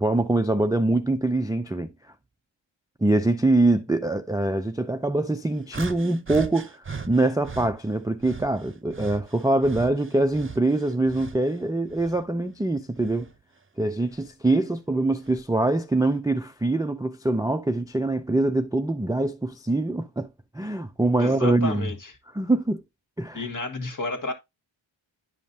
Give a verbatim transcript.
forma como eles abordam é muito inteligente, velho. E a gente, a, a gente até acaba se sentindo um pouco nessa parte, né? Porque, cara, é, vou falar a verdade, o que as empresas mesmo querem é, é exatamente isso, entendeu? Que a gente esqueça os problemas pessoais, que não interfira no profissional, que a gente chega na empresa dê todo o gás possível com o maior ânimo. Exatamente. E nada de fora atrapalha.